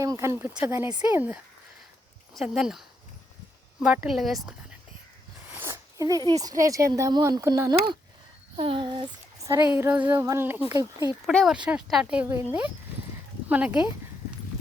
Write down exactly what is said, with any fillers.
ఏం కనిపించదు అనేసి చందనం బాటిల్లో వేసుకున్నానండి. ఇది ఈ స్ప్రే చేద్దాము అనుకున్నాను. సరే ఈరోజు మళ్ళీ ఇంకా ఇప్పుడు ఇప్పుడే వర్షం స్టార్ట్ అయిపోయింది మనకి.